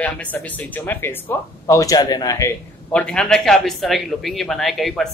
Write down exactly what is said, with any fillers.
हमें सभी स्विचों में फेस को पहुंचा देना है। और ध्यान रखें आप इस तरह की लूपिंग ही बनाए, कई बार